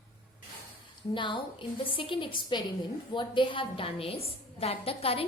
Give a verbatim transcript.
Now in the second experiment, what they have done is that the current